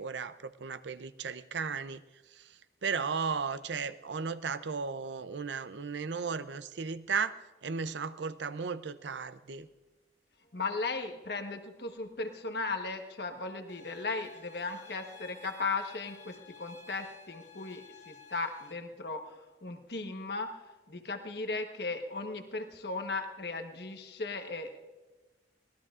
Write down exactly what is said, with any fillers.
ora proprio una pelliccia di cani, però cioè, ho notato una, un'enorme ostilità e me ne sono accorta molto tardi. Ma lei prende tutto sul personale? Cioè, voglio dire, lei deve anche essere capace in questi contesti in cui si sta dentro un team di capire che ogni persona reagisce e